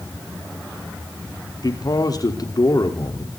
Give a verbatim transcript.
He paused at the door a moment,